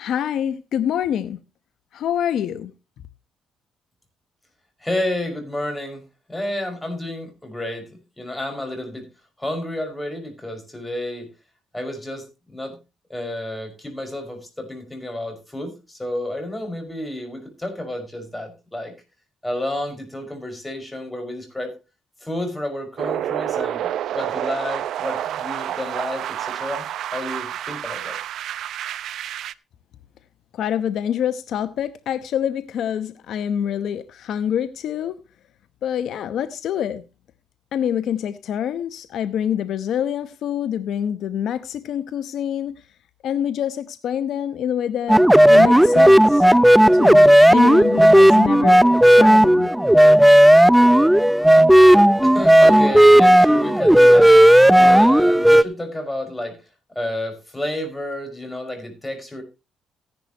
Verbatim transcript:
Hi, good morning. How are you? Hey, good morning. Hey, I'm, I'm doing great. You know, I'm a little bit hungry already because today I was just not uh, keep myself from stopping thinking about food. So I don't know, maybe we could talk about just that, like a long, detailed conversation where we describe food for our countries and what you like, what you don't like, et cetera. How do you think about that? Quite of a dangerous topic, actually, because I am really hungry too. But yeah, let's do it. I mean, we can take turns. I bring the Brazilian food, you bring the Mexican cuisine, and we just explain them in a way that makes sense to anyone who has never tried Okay, yeah, sure, we can do that. Uh, we should talk about like uh, flavors, you know, like the texture